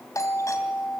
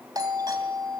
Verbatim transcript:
(no speech)